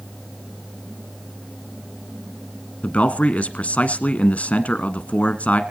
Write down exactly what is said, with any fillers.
The belfry is precisely in the center of the forward side